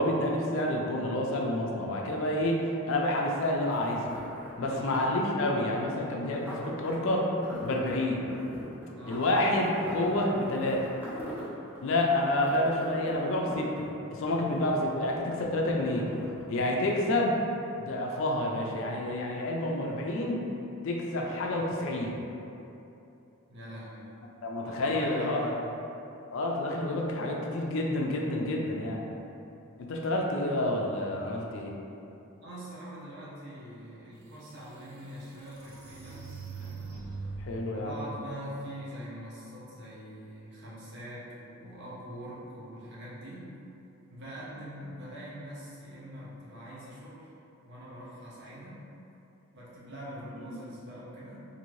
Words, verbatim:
بيبدأ لي سعر الطن اللي هو سعر المصنع، وبعد كده بقى ايه انا بايع بالسعر اللي انا عايزه، بس ما عليش قوي. يعني مثلا كانت هي بتظبط الاوركر ب أربعين، الواحد هو بثلاثة، لا انا بقى مش بقى انا ببيعه بستة، بس هو ممكن بيبيعه بستة، يعني تكسب ثلاثة جنيه، يعني تكسب ضعفها يا باشا، يعني يعني علبه ب أربعين تكسب حاجه وتسعين. يا لهوي انت متخيل؟ اه اه انت داخل جواك حاجات كتير جدا جدا جدا. يعني انت اشتغلت ايه بقى ولا عملت ايه؟ انا الصراحه دلوقتي الكورس علمني اشتغل كفريلانس، فاهم؟ حلو يا بقعد عم. بقى في زي منصات زي خمسات واب وورك والحاجات دي، بقدم بلاقي الناس يا اما بتبقى عايزه شغل وانا بروح اساعدها، بكتب لها بروبوزلز بقى وكده.